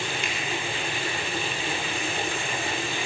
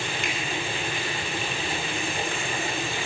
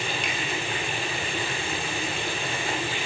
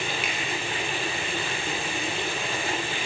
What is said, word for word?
(no speech)